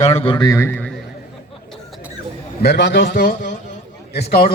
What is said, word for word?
कारण गुरबी हुई। मेहरबान दोस्तों, स्काउट